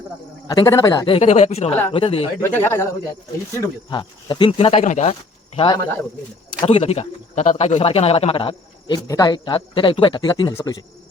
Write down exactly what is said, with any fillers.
त्यांना त्यांना पहिला ते एक पिशवी ठेवला रोहित दे हा तर तीन तिना काय कर माहिती ह्या तू घेतला ठीक आहे तर आता काय बारक्या बारक्या माकडा एक हे काय टाक ते काय तू काय टाक तिला तीन झाली सप्लायचे